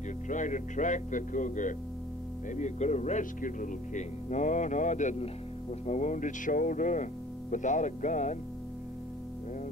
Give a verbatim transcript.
You tried to track the cougar. Maybe you could have rescued Little King. No, no, I didn't. With my wounded shoulder, without a gun,